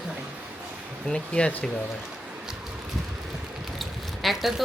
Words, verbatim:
এখানে কি আছে বাবা? একটা তো